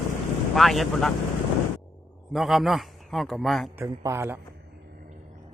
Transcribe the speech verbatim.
ปลาเห็ดหมดละน้องครับเนาะห้องกลับมาถึงปลาแล้ว